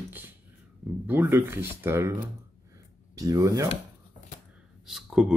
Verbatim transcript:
Boule de cristal, Pivonia, Scobo.